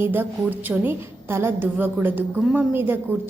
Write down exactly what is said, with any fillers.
మీద కూర్చొని తల దువ్వకూడదు. గుమ్మం మీద కూర్చొని